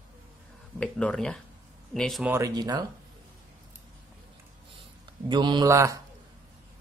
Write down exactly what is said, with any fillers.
backdoornya. Ini semua original. Jumlah